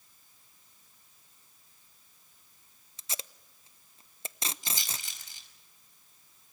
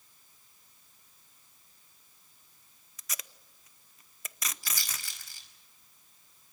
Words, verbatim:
(no speech)